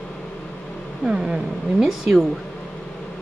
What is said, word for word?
Hmm, we miss you.